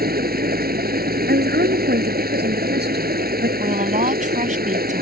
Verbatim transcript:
I was on the point of putting the question, but when a large fresh beetle